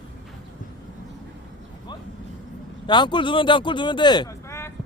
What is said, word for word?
야, 한 골 넣으면 돼, 한 골 넣으면 돼.